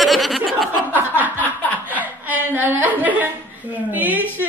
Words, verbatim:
and another t-shirt.